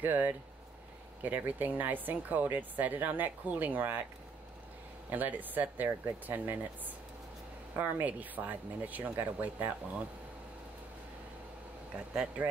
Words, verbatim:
good. Get everything nice and coated. Set it on that cooling rack and let it set there a good ten minutes. Or maybe five minutes. You don't got to wait that long. Got that dressed.